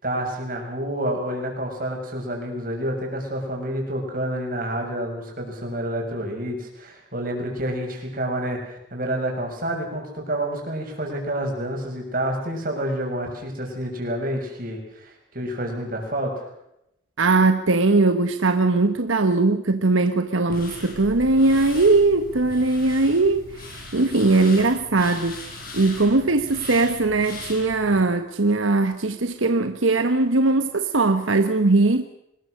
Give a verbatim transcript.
tá assim na rua ou ali na calçada com seus amigos ali, ou até com a sua família tocando ali na rádio a música do Summer Electro Hits. Eu lembro que a gente ficava, né, na beirada da calçada e quando tocava a música a gente fazia aquelas danças e tal. Você tem saudade de algum artista assim antigamente que, que hoje faz muita falta? Ah, tenho. Eu gostava muito da Luca também com aquela música Tô nem aí, tô nem aí. Enfim, era engraçado. E como fez sucesso, né? Tinha, tinha artistas que, que eram de uma música só. Faz um hit